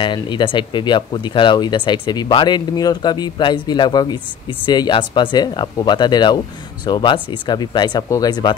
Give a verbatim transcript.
And इधर side पे भी आपको दिखा रहा हूँ, इधर साइड से भी बार एंड मिरर का भी प्राइस भी लगभग इस इससे आसपास है, आपको बता दे रहा हूँ। सो बस इसका भी प्राइस आपको गाइस बता